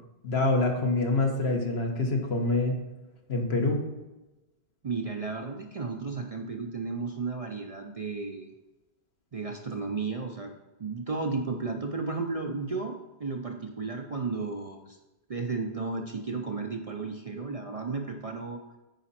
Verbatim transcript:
Dao, la comida más tradicional que se come en Perú. Mira, la verdad es que nosotros acá en Perú tenemos una variedad de, de gastronomía, o sea, todo tipo de plato, pero por ejemplo, yo en lo particular cuando es de noche y quiero comer tipo algo ligero, la verdad me preparo